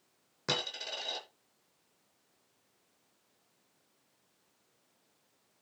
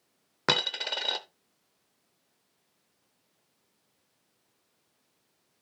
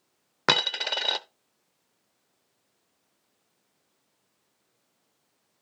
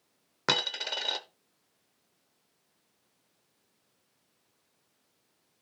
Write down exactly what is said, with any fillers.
(no speech)